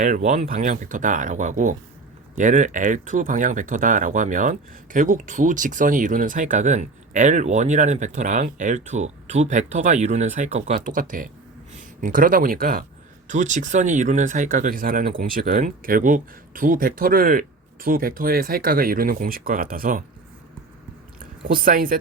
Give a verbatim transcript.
엘 원 방향 벡터다 라고 하고, 얘를 엘 투 방향 벡터다 라고 하면 결국 두 직선이 이루는 사이각은 엘 원이라는 벡터랑 엘 투 두 벡터가 이루는 사이각과 똑같아. 음, 그러다 보니까 두 직선이 이루는 사이각을 계산하는 공식은 결국 두 벡터를 두 벡터의 사이각을 이루는 공식과 같아서 코사인